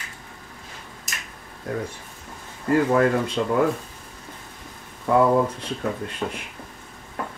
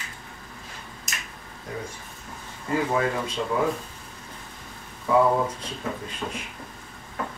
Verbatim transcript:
Evet. Bir bayram sabahı kahvaltısı kardeşler.